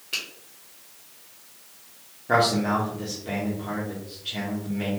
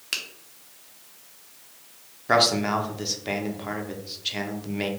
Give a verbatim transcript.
Across the mouth of this abandoned part of its channel, the main